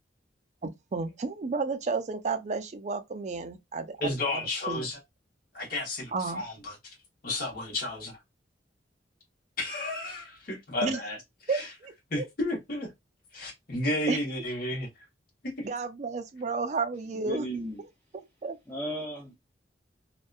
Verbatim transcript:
Brother Chosen, God bless you. Welcome in. I, It's I, going I see. Chosen. I can't see the Uh, phone, but what's up with it, Chosen? My bad. Good evening. God bless, bro. How are Good you? evening. Uh,